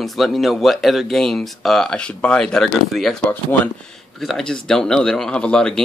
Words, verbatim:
Let me know what other games uh, I should buy that are good for the Xbox One, because I just don't know. They don't have a lot of games.